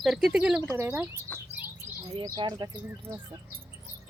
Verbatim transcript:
तर किती किलोमीटर आहे ना? एक अर्धा किलोमीटर असं.